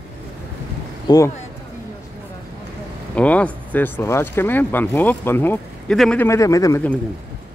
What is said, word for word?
О, О, теж словачками. Бангоф, Бангоф. Ідемо, ідемо, ідемо, ідемо, ідемо.